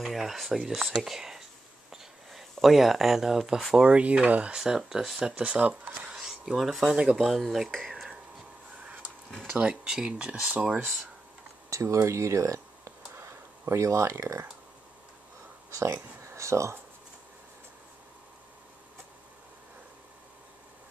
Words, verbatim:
Oh yeah, so you just like, oh yeah, and uh, before you uh, set this set this up, you want to find like a button like to like change a source to where you do it, where you want your thing. So